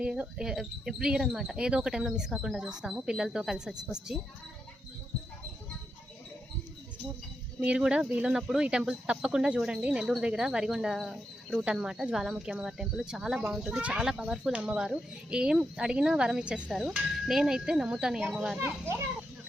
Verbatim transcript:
ఏదో every year అనమాట, ఏదో ఒక టైంలో మిస్ కాకుండా చూస్తాము పిల్లలతో కలిసి వచ్చి. మీరు కూడా వీలున్నప్పుడు ఈ టెంపుల్ తప్పకుండా చూడండి. నెల్లూరు దగ్గర వరిగొండ రూట్ అనమాట, జ్వాలాముఖి అమ్మవారి టెంపుల్ చాలా బాగుంటుంది, చాలా పవర్ఫుల్ అమ్మవారు. ఏం అడిగినా వరం ఇచ్చేస్తారు. నేనైతే నమ్ముతాను ఈ అమ్మవారిని.